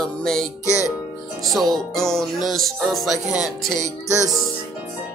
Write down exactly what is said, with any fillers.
make it. So on this earth I can't take this.